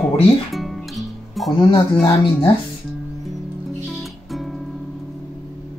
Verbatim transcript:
cubrir con unas láminas